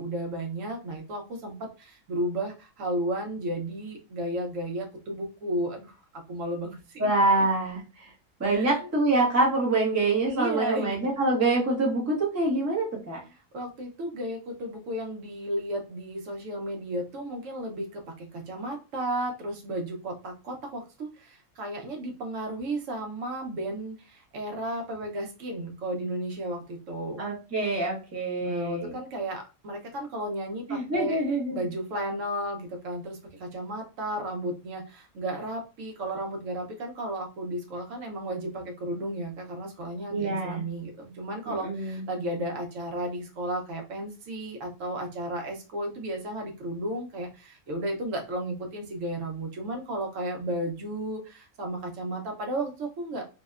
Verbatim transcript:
udah banyak, nah itu aku sempat berubah haluan jadi gaya-gaya kutu buku. Aduh, aku malu banget sih. Wah, banyak tuh ya Kak perubahan gayanya selama Iya remaja. iya. Kalau gaya kutu buku tuh kayak gimana tuh, Kak? Waktu itu gaya kutu buku yang dilihat di sosial media tuh mungkin lebih ke pakai kacamata, terus baju kotak-kotak, waktu itu kayaknya dipengaruhi sama band era P. W. Gaskin kalau di Indonesia waktu itu. Oke oke. Nah, waktu itu kan kayak mereka kan kalau nyanyi pakai baju flanel gitu kan, terus pakai kacamata, rambutnya nggak rapi. Kalau rambut nggak rapi kan kalau aku di sekolah kan emang wajib pakai kerudung ya Kak, karena sekolahnya agak Iya. islami gitu. Cuman kalau Mhm. lagi ada acara di sekolah kayak pensi atau acara eskul itu biasanya nggak di kerudung, kayak ya udah itu nggak terlalu ngikutin sih gaya rambut. Cuman kalau kayak baju sama kacamata padahal waktu itu aku nggak